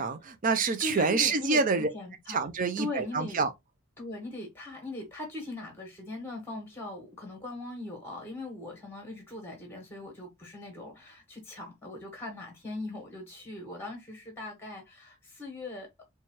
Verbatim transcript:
张，那是就是你得全世界的人你得提前在抢看，对，这一百你得张票。对，你得它你得它具体哪个时间段放票，可能官网有啊，因为我相当于一直住在这边，所以我就不是那种去抢的，我就看哪天有我就去。我当时是大概四月呃